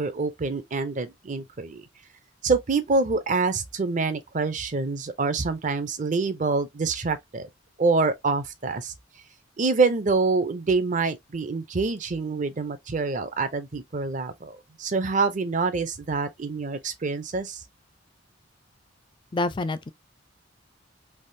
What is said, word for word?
or open ended inquiry. So, people who ask too many questions are sometimes labeled distracted or off task, even though they might be engaging with the material at a deeper level. So, have you noticed that in your experiences? Definitely.